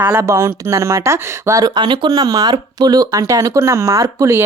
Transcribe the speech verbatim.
చాలా బాగుంటుందన్నమాట. వారు అనుకున్న మార్పులు అంటే అనుకున్న మార్కులు